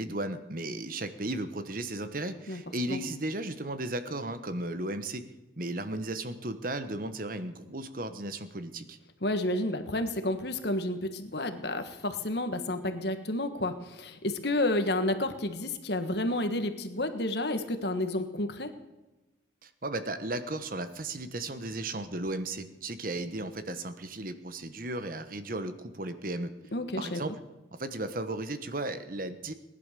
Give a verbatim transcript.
les douanes, mais chaque pays veut protéger ses intérêts. Et N'importe il quoi. existe déjà justement des accords hein, comme l'O M C, mais l'harmonisation totale demande, c'est vrai, une grosse coordination politique. Ouais, j'imagine. Bah, le problème, c'est qu'en plus, comme j'ai une petite boîte, bah, forcément, bah, ça impacte directement, quoi. Est-ce qu'il y a un accord qui existe qui a vraiment aidé les petites boîtes déjà? Est-ce que tu as un exemple concret? Ouais, bah, tu as l'accord sur la facilitation des échanges de l'O M C, tu sais, qui a aidé en fait à simplifier les procédures et à réduire le coût pour les P M E. Ok, Par je savais exemple, pas. en fait, il va favoriser, tu vois, la